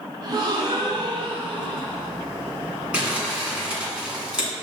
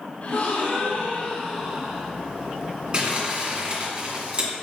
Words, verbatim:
(no speech)